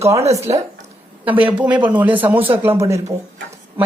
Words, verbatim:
கார்னர்ஸ்ல நம்ம எப்பவுமே பண்ணுவோம் இல்லையா, சமோசாக்கெல்லாம் பண்ணியிருப்போம்.